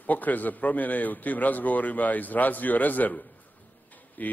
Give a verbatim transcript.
Pokret za promjene je u tim razgovorima izrazio rezervu